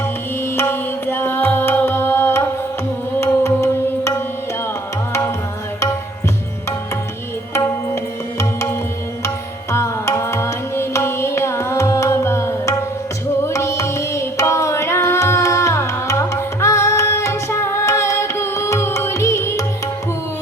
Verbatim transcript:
(no speech)